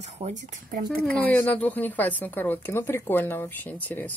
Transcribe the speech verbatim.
Сходит. Прям такая. Ну, ее на двух не хватит, но короткий. Ну, прикольно вообще, интересно.